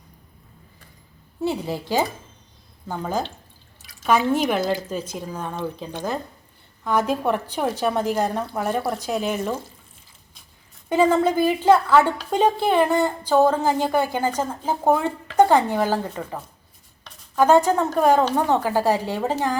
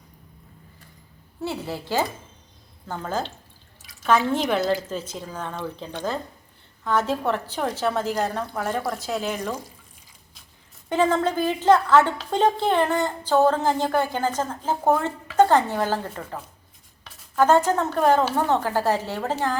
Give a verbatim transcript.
ഇനി ഇതിലേക്ക് നമ്മൾ കഞ്ഞി വെള്ളം എടുത്ത് വെച്ചിരുന്നതാണ് ഒഴിക്കേണ്ടത്. ആദ്യം കുറച്ച് ഒഴിച്ചാൽ മതി, കാരണം വളരെ കുറച്ച് ഇലയേ ഉള്ളൂ. പിന്നെ നമ്മൾ വീട്ടിൽ അടുപ്പിലൊക്കെയാണ് ചോറും കഞ്ഞിയൊക്കെ വെക്കണമെന്ന് വെച്ചാൽ നല്ല കൊഴുത്ത കഞ്ഞിവെള്ളം കിട്ടും കേട്ടോ. അതാച്ചാൽ നമുക്ക് വേറെ ഒന്നും നോക്കേണ്ട കാര്യമില്ല. ഇവിടെ ഞാൻ